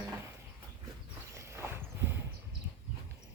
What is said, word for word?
(no speech)